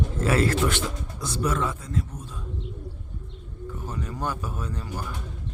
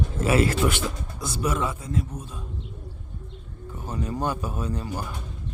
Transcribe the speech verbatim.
Я їх точно збирати не буду. Кого нема, того й нема.